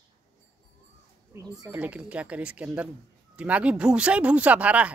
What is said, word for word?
लेकिन क्या करें, इसके अंदर दिमागी भूसा ही भूसा भरा है।